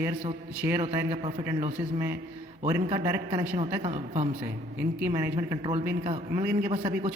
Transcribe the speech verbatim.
shares share होता है इनका प्रॉफिट एंड लॉसेस में, और इनका डायरेक्ट कनेक्शन होता है फर्म से, इनकी मैनेजमेंट कंट्रोल भी इनका, मतलब इनके पास अभी कुछ